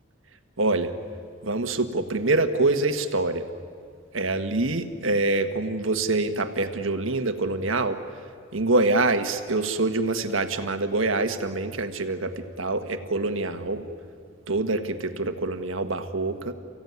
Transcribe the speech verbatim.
Olha, vamos supor, primeira coisa é história. É ali, é, como você aí está perto de Olinda, Colonial, em Goiás, eu sou de uma cidade chamada Goiás também, que é a antiga capital, é colonial, toda a arquitetura colonial barroca.